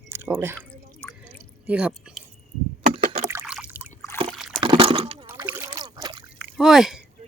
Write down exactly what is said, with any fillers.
ออกแล้วนี่ครับโอ้ย